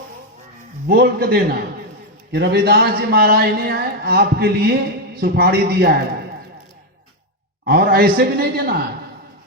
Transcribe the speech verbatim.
बोल के देना कि रविदास जी महाराज ने आपके लिए सुपारी दिया है, और ऐसे भी नहीं देना है